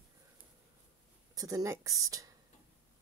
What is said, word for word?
to the next